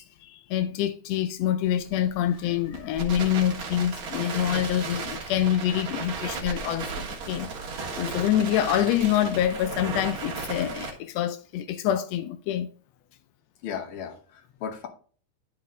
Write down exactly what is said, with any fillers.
and trick tricks, motivational content, and many more things. You know, all those can be very educational also. Okay, so social media always not bad, but sometimes it's uh, exhaust, exhausting. Okay, Yeah, yeah. But